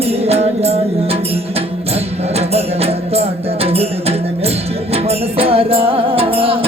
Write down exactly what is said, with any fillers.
ಆಡ್ಯಾಳಿ ನನ್ನ ಮಗಳ ತೋಟದ ಹುಡುಗಿನ ಮೆಚ್ಚಿದ ಮನಸಾರ